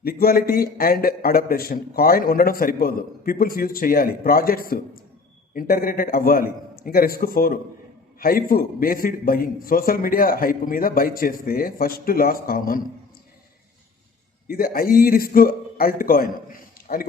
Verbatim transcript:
లిక్వాలిటీ and adaptation. Coin ఉండడం సరిపోదు, peoples use చేయాలి, ప్రాజెక్ట్స్ ఇంటర్గ్రేటెడ్ అవ్వాలి. ఇంకా risk four, hype based buying. Social media hype మీద బై చేస్తే ఫస్ట్ లాస్ కామన్. ఇది హై రిస్క్ అల్ట్ కాయిన్.